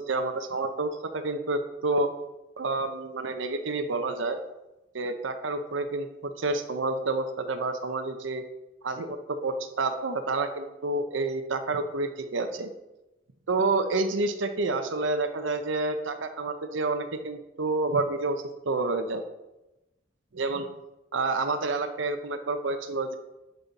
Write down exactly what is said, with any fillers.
যে আমাদের সমাজ ব্যবস্থাটা কিন্তু একটু আহ, মানে নেগেটিভই বলা যায়। যে টাকার উপরে কিন্তু হচ্ছে সমাজ ব্যবস্থাটা বা সমাজে যে আধিপত্য করছে তা- তারা কিন্তু এই টাকার উপরে টিকে আছে। তো এই জিনিসটা কি আসলে দেখা যায় যে টাকা কামাতে যে অনেকে কিন্তু আবার নিজে অসুস্থ হয়ে যায়। যেমন আহ, আমাদের এলাকায় এরকম একবার হয়েছিল